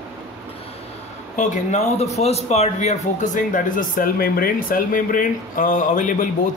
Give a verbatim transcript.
Okay, now the first part we are focusing, that is a cell membrane. Cell membrane uh, available both